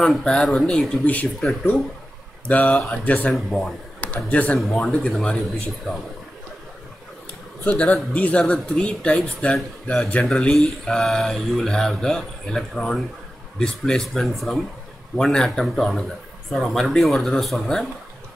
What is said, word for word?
pair வந்து it will be shifted to the adjacent bond. Adjacent bond க்கு இந்த மாதிரி எப்படி shift ஆகும். So there are these are the three types that uh, generally uh, you will have the electron displacement from one atom to another. So நான் மறுபடியும் ஒரு தடவை சொல்றேன்.